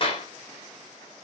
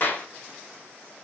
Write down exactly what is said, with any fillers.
(no speech)